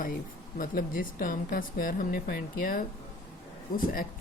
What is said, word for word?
five, मतलब जिस term का स्क्वायर हमने फाइंड किया उस